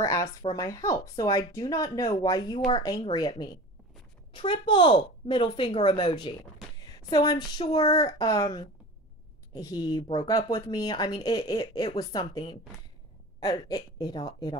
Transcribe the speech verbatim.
asked for my help, so I do not know why you are angry at me. Triple middle finger emoji. So I'm sure um, he broke up with me. I mean, it, it, it was something. Uh, it, it all, it all